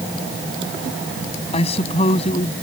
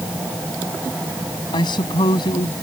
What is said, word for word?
I suppose it would